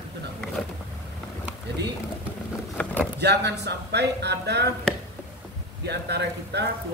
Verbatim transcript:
Itu tidak boleh. Jadi jangan sampai ada di antara kita